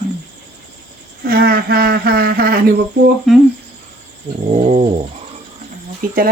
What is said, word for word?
ฮ่าฮ่าฮ่าฮ่านี่บ่ปูโอ้พิจารณา